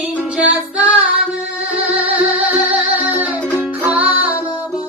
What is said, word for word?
İncez dağı